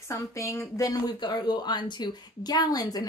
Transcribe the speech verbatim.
something. Then we go on to gallons and